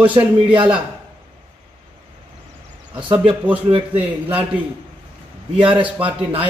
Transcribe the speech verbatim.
social మీడియాలో అసభ్య పోస్టులు పెడితే ఇలాంటి బీఆర్ఎస్ పార్టీ నాయకులు